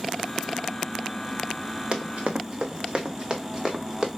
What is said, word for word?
(no speech)